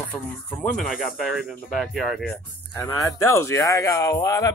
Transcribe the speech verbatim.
From, from women I got buried in the backyard here. And that tells you I got a lot of